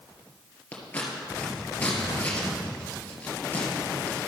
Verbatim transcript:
(no speech)